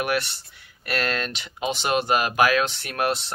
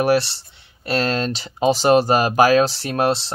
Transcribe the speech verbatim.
and also the BIOS C MOS